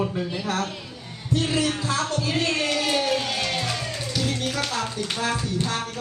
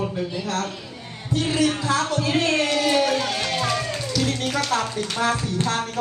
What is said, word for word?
คนหนึ่งนะครับพี่รินครับผมพี่รินพี่รินนี้ก็ตามติดมาสี่ท่านนี้ก็